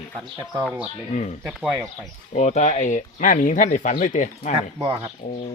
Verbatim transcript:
ฝันแต่ตองหมดเลยแต่ปล่อยออกไปโอ้แต่ไอ้มาหนีท่านได้ฝันเลยเจ้มาหนีบ่ครับโอ้